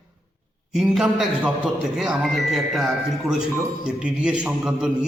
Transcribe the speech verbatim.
income tax দপ্তর থেকে আমাদেরকে একটা অ্যাপিল করেছিল যে টিডিএস সংক্রান্ত নিয়ে